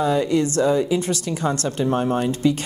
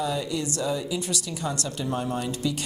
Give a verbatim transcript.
uh, is an interesting concept in my mind because